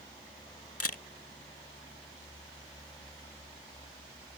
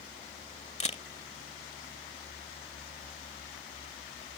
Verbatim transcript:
(no speech)